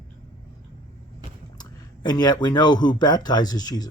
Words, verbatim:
And yet we know who baptizes Jesus.